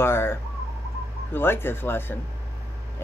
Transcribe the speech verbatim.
Are who like this lesson